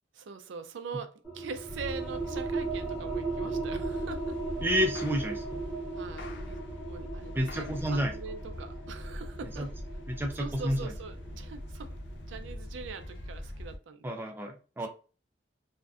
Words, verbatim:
そうそう、その結成の記者会見とかも行きましたよ。ええ、すごいじゃないすか。はい、え、もう、あれですね、めっちゃ古参じゃないすか。さんねんとか。めちゃくちめちゃくちゃそうそう古参じゃないすそうそう、じゃそう、ジャニーズジュニアん時から好きだったんで。はいはいはい。あ